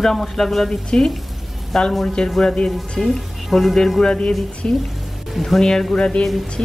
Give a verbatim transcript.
গুঁড়া মশলাগুলো দিচ্ছি, লাল মরিচের গুঁড়া দিয়ে দিচ্ছি, হলুদের গুঁড়া দিয়ে দিচ্ছি, ধনিয়ার গুঁড়া দিয়ে দিচ্ছি।